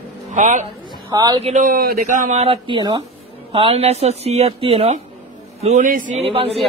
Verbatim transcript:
हाल हाल kilo देखा हमारा तीन हाल में सौ छिहत्तर लूनी सी पांच